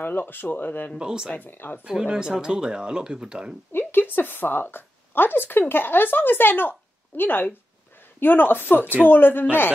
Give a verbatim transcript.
are a lot shorter than. But also, I who knows how tall they are? A lot of people don't. Who gives a fuck? I just couldn't care. As long as they're not, you know, you're not a foot Fucking, taller than like them.